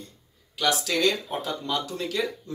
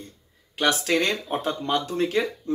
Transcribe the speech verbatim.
class টেনের অর্থাৎ মাধ্যমিকের